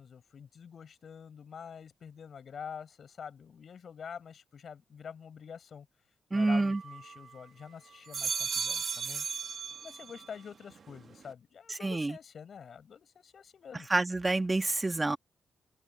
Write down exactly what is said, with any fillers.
eu fui desgostando mais, perdendo a graça, sabe? Eu ia jogar, mas tipo, já virava uma obrigação. Não era algo Hum. que me enchia os olhos. Já não assistia mais tantos jogos também. Comecei a gostar de outras coisas, sabe? Já é Sim. adolescência, né? Adolescência é assim A mesmo. fase da indecisão.